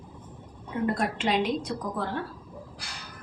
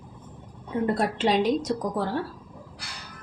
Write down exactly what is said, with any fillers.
రెండు కట్టలండి చుక్క కూర.